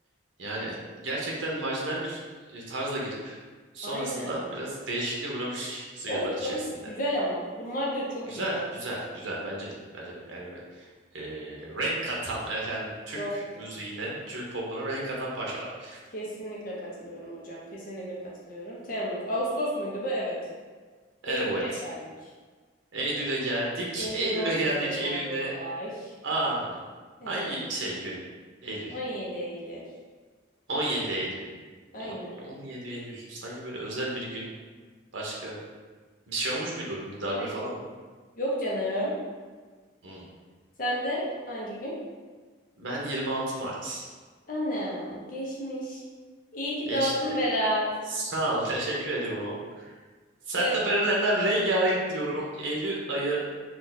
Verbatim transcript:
Yani gerçekten marjinal bir, eee, tarza girip Aynen. sonrasında biraz değişikliğe uğramış sayılır Evet, evet, içerisinde. güzel ama. Bunlar da çok Güzel, güzel. güzel, güzel. Bence de, bence de. Yani, eee, renk katan, efendim, Türk Doğru. müziğine, Türk pop'una renk katan parçalar. Kesinlikle katılıyorum hocam, kesinlikle katılıyorum. Temmuz, ağustos muydu bu? Evet. Eylül'e Evet. geldik. Eylül'e geldik. Eylül Eylül'e nasıl geldik. geçer Eylül'de bu ay? A! Hangi Evet. şey gün? Eylül. on yedi Eylül. on yedi Eylül. On Aynen. on yedi Eylül sanki böyle özel bir gün. Başka bir şey olmuş muydu? Bir darbe falan? Yok canım. Hımm. Sende hangi gün? Ben yirmi altı Mart. Anam, geçmiş. İyi ki doğdun Geçti. Berat. Sağ ol, teşekkür ediyorum. Sen de Evet. benden rengârenk diyorum. Eylül ayı